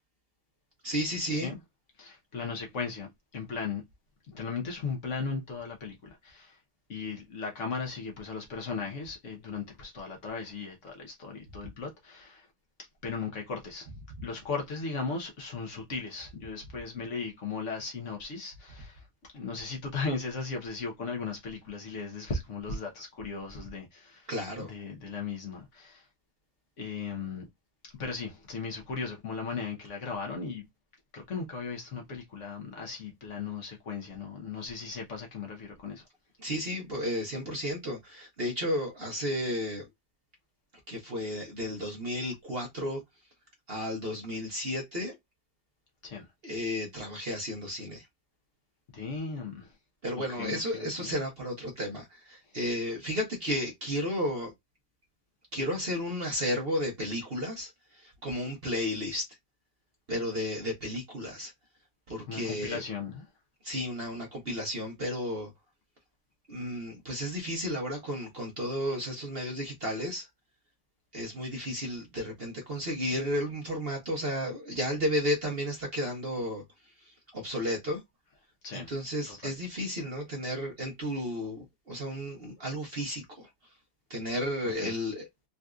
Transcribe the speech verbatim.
Sí, sí, ¿sí? sí. Plano secuencia, en plan, literalmente es un plano en toda la película. Y la cámara sigue pues a los personajes eh, durante pues toda la travesía y toda la historia y todo el plot, pero nunca hay cortes. Los cortes, digamos, son sutiles. Yo después me leí como la sinopsis. No sé si tú también seas así obsesivo con algunas películas y lees después como los datos curiosos de, Claro. de, de la misma. Em, pero sí, se me hizo curioso como la manera en que la grabaron y creo que nunca había visto una película así, plano secuencia, ¿no? No sé si sepas a qué me refiero con eso. Sí, sí, po- eh, cien por ciento. De hecho, hace que fue del dos mil cuatro al dos mil siete, Sí. eh, trabajé haciendo cine. Damn. Pero Ok, bueno, eso, ok, ok. eso será para otro tema. Eh, fíjate que quiero, quiero hacer un acervo de películas, como un playlist, pero de, de películas, Una porque compilación. sí, una, una compilación, pero mm, pues es difícil ahora con, con todos estos medios digitales. Es muy difícil de repente conseguir un formato, o sea, ya el D V D también está quedando obsoleto. Sí, Entonces total. es difícil, ¿no? Tener en tu, o sea, un, algo físico, tener Ok. el,